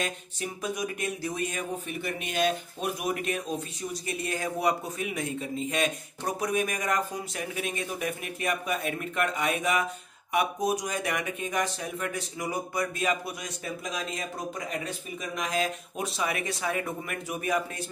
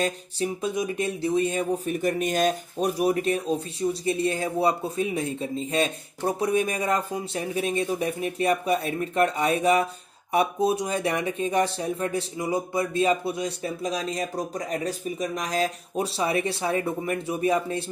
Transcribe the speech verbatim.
Simple जो detail दी हुई है वो फिल करनी है और जो डिटेल ऑफिस यूज के लिए है वो आपको फिल नहीं करनी है। प्रॉपर वे में अगर आप फॉर्म सेंड करेंगे तो डेफिनेटली आपका एडमिट कार्ड आएगा। आपको जो है ध्यान रखिएगा सेल्फ एड्रेस एनवलप पर भी आपको जो है स्टैंप लगानी है, प्रॉपर एड्रेस फिल करना है और सारे के सारे डॉक्यूमेंट जो भी आपने इसमें